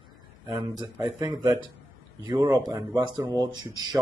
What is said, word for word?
And I think that Europe and Western world should show